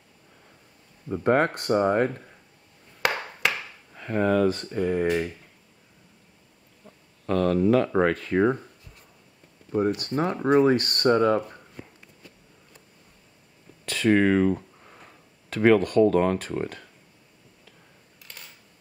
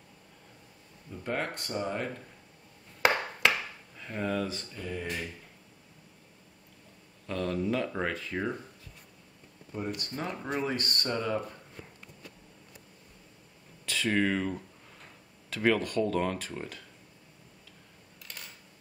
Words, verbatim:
The back side has a, a nut right here, but it's not really set up to to be able to hold on to it.